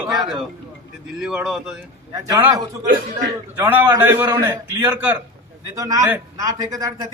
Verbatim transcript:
દિલ્હી વાળો હતો જણાવ જણાવ ડ્રાઈવરોને ક્લિયર કર નહીં તો ના ના ઠેકેદાર